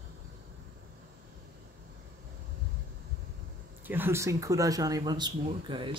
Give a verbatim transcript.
I'll sing Khuda Jaane once more, guys.